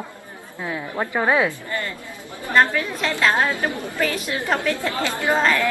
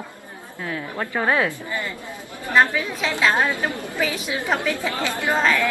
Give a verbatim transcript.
예, 어쩌래? 예, 남편 세다 좀 못 빼있어 더 빼, 됐어.